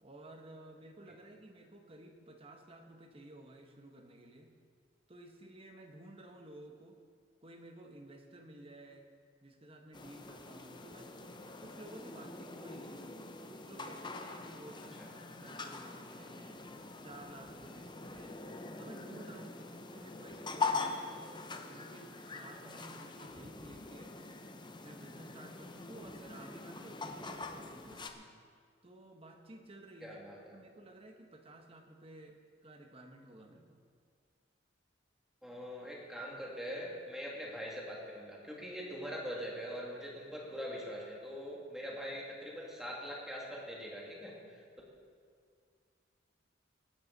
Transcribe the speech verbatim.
और मेरे को लग रहा है कि मेरे को करीब पचास लाख रुपए चाहिए होगा ये शुरू करने के लिए। तो इसीलिए मैं ढूंढ रहा हूँ लोगों को, कोई मेरे को इन्वेस्टर मिल जाए जिसके साथ मैं डील कर रहा हूँ। कुछ लोगों की बात नहीं चार लाख चल रही है। मेरे को लग रहा है कि पचास लाख रुपए का रिक्वायरमेंट होगा मेरे को। एक काम करते हैं, मैं अपने भाई से बात करूंगा क्योंकि ये तुम्हारा प्रोजेक्ट है और मुझे तुम पर पूरा विश्वास है। तो मेरा भाई तकरीबन सात लाख के आसपास दे देगा, ठीक है? तो